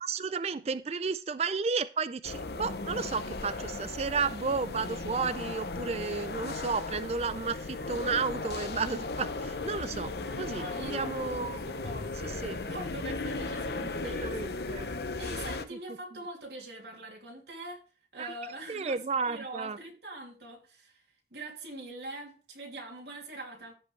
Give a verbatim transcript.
Assolutamente imprevisto, vai lì e poi dici, boh, non lo so che faccio stasera, boh, vado fuori oppure non lo so, prendo la, mi affitto un'auto e vado di qua. Non lo so, così andiamo. Sì, sì. E senti, mi ha fatto molto piacere parlare con te, Anche eh, te, spero guarda. altrettanto. Grazie mille, ci vediamo, buona serata.